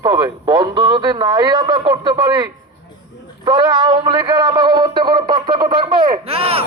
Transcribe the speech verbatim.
তবে বন্ধ যদি নাই আমরা করতে পারি তাহলে আওয়ামী লীগের আমাদের মধ্যে কোনো পার্থক্য থাকবে না।